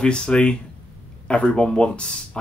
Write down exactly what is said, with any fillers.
Obviously, everyone wants